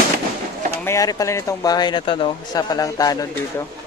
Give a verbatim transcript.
Ang may-ari pala nitong bahay na to, no, isa palang tanod dito.